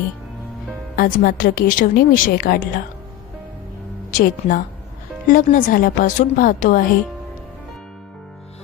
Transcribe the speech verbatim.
आज मात्र केशवने विषय काढला. चेतना लग्न झाल्यापासून पाहतो आहे.